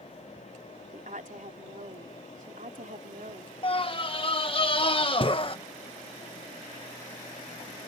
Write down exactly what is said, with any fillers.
He ought to have known. She ought to have known.